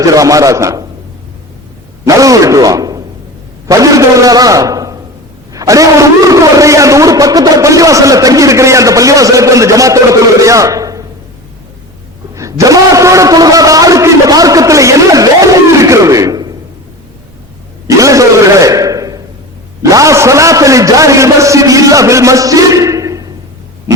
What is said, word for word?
மாராசன் நலவு வெட்டுவான். பகிர்ந்து விடுறாரா? அதே ஒரு ஊருக்கு வர்றையா, அந்த ஊர் பக்கத்துல பள்ளிவாசல்ல தங்கி இருக்கிறையா, அந்த பள்ளிவாசலுக்கு அந்த ஜமாத்தோட தொழுகிறையா? ஜமாத்தோட தொழுகாத ஆளுக்கு இந்த மார்க்கத்தில் என்ன வேலை இருக்கிறது? இல்ல சொல்றீர்களே, லா ஸலாத்த லிஜாரில் மஸ்ஜித் இல்லா பில் மஸ்ஜித்